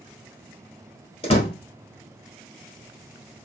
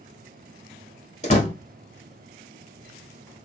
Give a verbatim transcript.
(no speech)